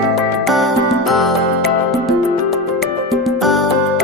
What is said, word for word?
(no speech)